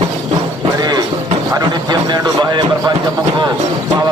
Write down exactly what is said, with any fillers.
మరి అనునిత్యం నేడు బాహ్య ప్రపంచముకు